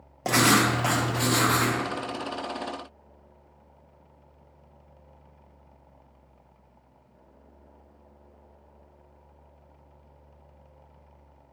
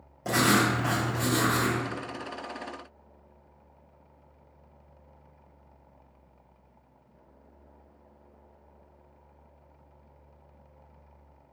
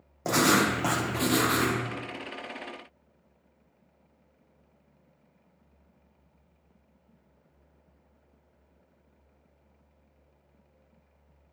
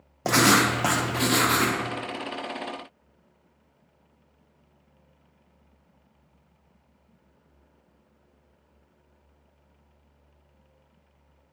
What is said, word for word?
(no speech)